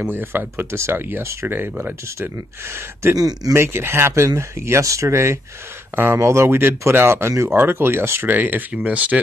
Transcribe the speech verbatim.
if I'd put this out yesterday, but I just didn't didn't make it happen yesterday. Um, although we did put out a new article yesterday, if you missed it.